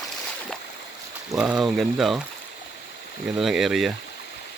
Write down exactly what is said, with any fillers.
Wow, ang ganda oh. Ang ganda ng area.